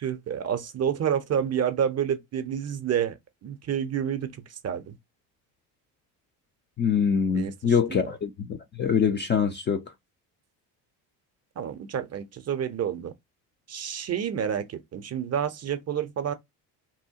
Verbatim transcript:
Tüh be. Aslında o taraftan bir yerden böyle denizle ülkeye girmeyi de çok isterdim. Hmm, Deniz yok ya. dışında. Öyle bir şans yok. Tamam, uçakla gideceğiz, o belli oldu. Şeyi merak ettim. Şimdi daha sıcak olur falan.